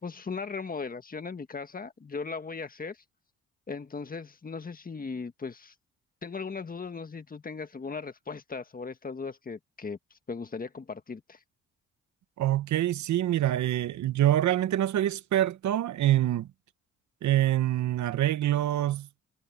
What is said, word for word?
Pues una remodelación en mi casa, yo la voy a hacer, entonces no sé si, pues, tengo algunas dudas, no sé si tú tengas alguna respuesta sobre estas dudas que, que pues, me gustaría compartirte. Ok, sí, mira, eh, yo realmente no soy experto en, en arreglos,